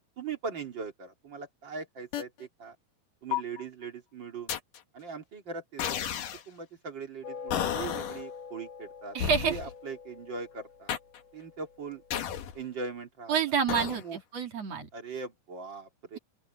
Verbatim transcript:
तुम्ही पण एन्जॉय करा. तुम्हाला काय खायचं आहे ते खा. तुम्ही लेडीज लेडीज मिळून, आणि आमच्याही घरात तेच आहे. कुटुंबाचे सगळे लेडीज मिळून वेगवेगळी एक होळी खेळतात. ते आपलं एक एन्जॉय करतात. त्यांचं फुल एन्जॉयमेंट फुल राहते. धमाल आणि होते, मो फुल धमाल. अरे बापरे!